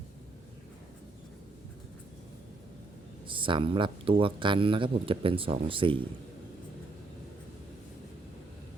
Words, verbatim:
สำหรับตัวกันนะครับผมจะเป็นสองสี่